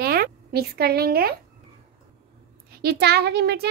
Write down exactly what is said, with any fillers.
Mix कर लेंगे। ये चार हरी मिर्चें